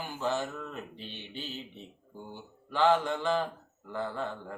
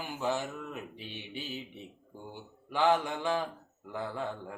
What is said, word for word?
bar di di diku la la la la la la.